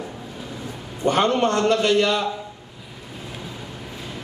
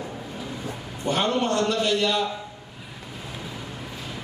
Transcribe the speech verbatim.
waxaan u mahadnaqayaa